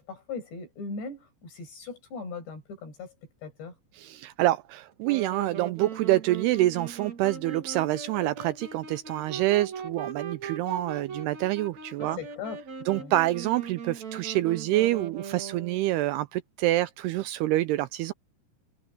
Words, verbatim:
parfois essayer eux-mêmes ou c'est surtout en mode un peu comme ça spectateur? Alors, oui, hein, dans beaucoup d'ateliers, les enfants passent de l'observation à la pratique en testant un geste ou en manipulant euh, du matériau, tu vois. C'est top. Donc, par Mmh. exemple, ils peuvent toucher l'osier ou façonner euh, un peu de terre, toujours sous l'œil de l'artisan.